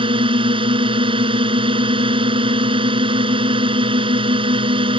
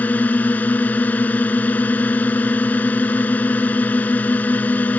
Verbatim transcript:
(no speech)